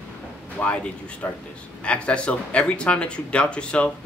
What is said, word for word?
Why did you start this? Ask thyself every time that you doubt yourself,